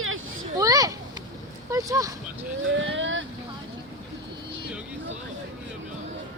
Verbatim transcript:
뭐해? 빨리 쳐.